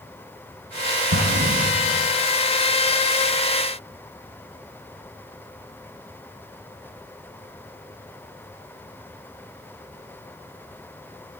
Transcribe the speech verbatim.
(no speech)